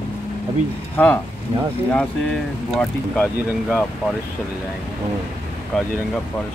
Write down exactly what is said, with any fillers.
अभी हाँ यहाँ से यहाँ से गुवाहाटी काजीरंगा फॉरेस्ट चले जाएंगे। काजीरंगा फॉरेस्ट